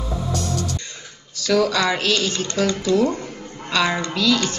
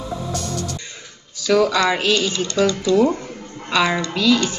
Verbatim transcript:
So R A is equal to R B is